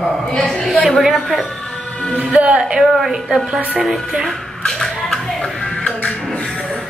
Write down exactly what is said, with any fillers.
Okay, we're gonna put the arrow, right, the plus sign right there.